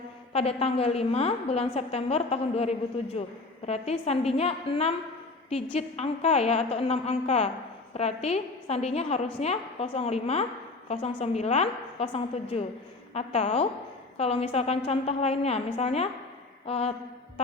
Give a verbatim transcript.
pada tanggal lima bulan September tahun dua ribu tujuh. Berarti sandinya enam digit angka ya, atau enam angka. Berarti sandinya harusnya nol lima, nol sembilan, nol tujuh. Atau kalau misalkan contoh lainnya, misalnya eh,